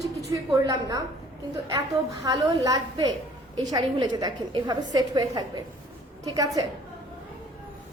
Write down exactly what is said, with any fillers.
কিছুই করলাম না, কিন্তু এত ভালো লাগবে এই শাড়িগুলো, যে দেখেন এভাবে সেট হয়ে থাকবে, ঠিক আছে।